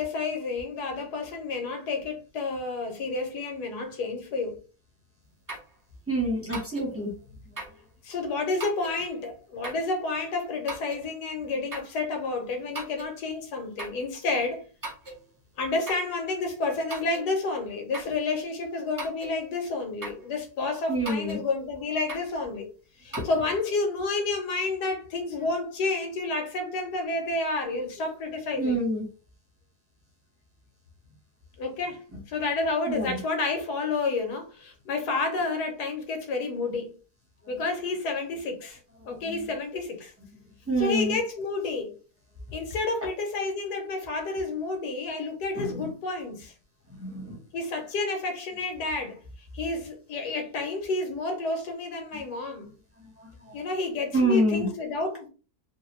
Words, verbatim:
criticizing, the other person may not take it uh, seriously and may not change for you. Hmm, absolutely. So, what is the point? What is the point of criticizing and getting upset about it when you cannot change something? Instead, understand one thing, this person is like this only. This relationship is going to be like this only. This boss of mine is Hmm. going to be like this only. So, once you know in your mind that things won't change, you'll accept them the way they are. You'll stop criticizing. Hmm. Okay, so that is how it is. That's Right. what I follow, you know. My father at times gets very moody because he's seventy-six. Okay, he's seventy-six. So he Hmm. gets moody. Instead of criticizing that my father is moody, I look at his good points. He's such an affectionate dad. He's at times he is more close to me than my mom. You know, he gets me Hmm. things without